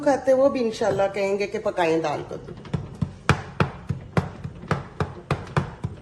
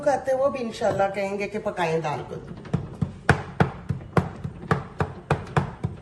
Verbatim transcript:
खाते वो भी इंशाल्लाह कहेंगे कि पकाएं दाल को।